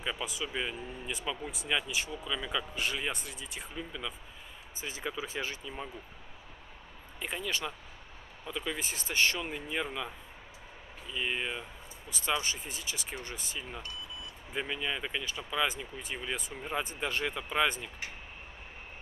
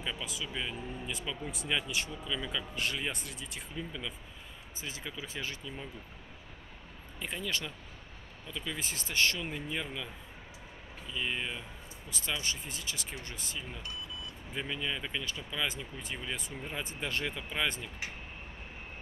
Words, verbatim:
пособие не смогу снять ничего, кроме как жилья среди этих люмпинов, среди которых я жить не могу. И, конечно, вот такой весь истощенный нервно и уставший физически уже сильно, для меня это, конечно, праздник уйти в лес, умирать, и даже это праздник.